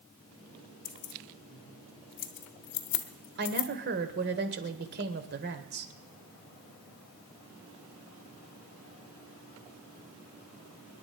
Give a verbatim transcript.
I never heard what eventually became of the rats.